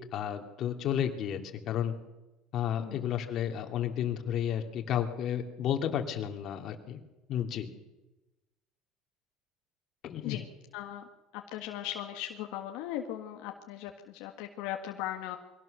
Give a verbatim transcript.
আ তো চলে গিয়েছে। কারণ আ এগুলো আসলে আ অনেকদিন ধরেই আরকি কাউকে বলতে পারছিলাম না আরকি। উম জি। জি। আ আপনার জন্য আসলে অনেক শুভকামনা এবং আপনি যাতে যাতে করে আপনার বার্ন আউট